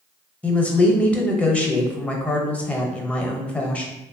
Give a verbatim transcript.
He must leave me to negotiate for my cardinal's hat in my own fashion.